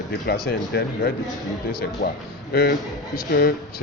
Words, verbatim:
Déplacés internes, leur difficulté c'est quoi? euh, Puisque